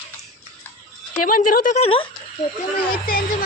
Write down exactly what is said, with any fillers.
हे मंदिर होतं का ग?